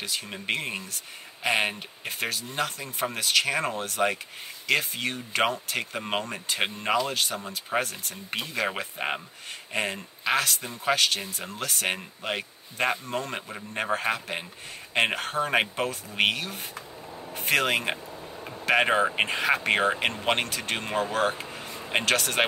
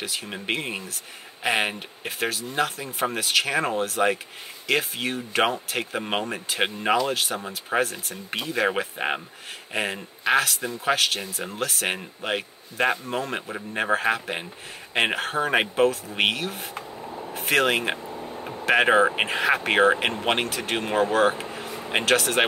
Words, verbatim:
act as human beings. And if there's nothing from this channel, is like, if you don't take the moment to acknowledge someone's presence and be there with them and ask them questions and listen, like, that moment would have never happened. And her and I both leave feeling better and happier and wanting to do more work. And just as I